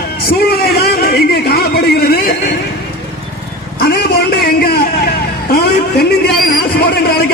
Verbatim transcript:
சூழ்நிலை தான் இங்கே காணப்படுகிறது. அதே போன்று எங்க தென்னிந்தியாவின் ஆக்ஸ்போர்ட் என்று